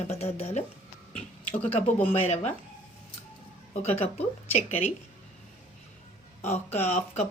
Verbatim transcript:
పదార్థాలు: ఒక కప్పు బొంబాయి రవ్వ, ఒక కప్పు చక్కెర, ఒక హాఫ్ కప్